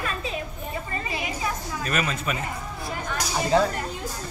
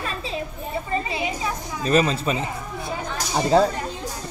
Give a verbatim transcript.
ఇవే మంచి పని అది కాదు.